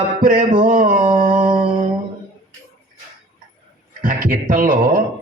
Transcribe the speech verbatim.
ప్రభో. ఆ కీర్తనలో